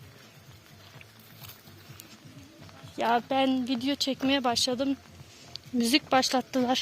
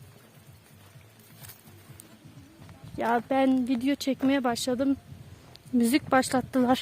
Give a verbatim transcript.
Ya ben video çekmeye başladım. Müzik başlattılar.